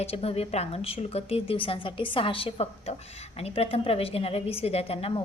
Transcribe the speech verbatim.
याचे भव्य प्रांगण शुल्क तीस दिवसांसाठी सहाशे फक्त आणि प्रथम प्रवेश घेणाऱ्या वीस विद्यार्थ्यांना